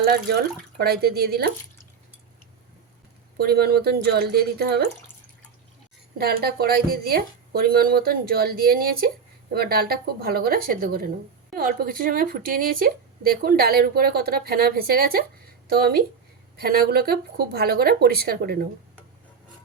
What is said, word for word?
আর জল কড়াইতে দিয়ে দিলাম। পরিমাণ মতন জল দিয়ে দিতে হবে। ডালটা কড়াইতে দিয়ে পরিমাণ মতন জল দিয়ে নিয়েছি। এবার ডালটা খুব ভালো করে সেদ্ধ করে নেব। অল্প কিছু সময় ফুটিয়ে নিয়েছি। দেখুন ডালের উপরে কতটা ফেনা ভেসে গেছে। তো আমি ফেনাগুলোকে খুব ভালো করে পরিষ্কার করে নেব।